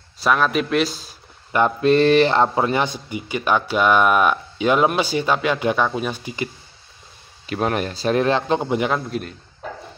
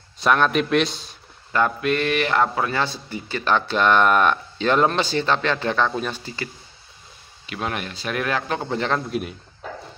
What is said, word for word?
sangat tipis, tapi uppernya sedikit agak ya lemes sih, tapi ada kakunya sedikit. Gimana ya, seri reaktor kebanyakan begini.